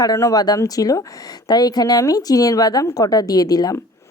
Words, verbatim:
ছাড়ানো বাদাম ছিল, তাই এখানে আমি চিনির বাদাম কটা দিয়ে দিলাম।